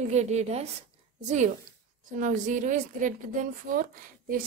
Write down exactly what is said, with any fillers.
get it as zero. So now zero is greater than four. This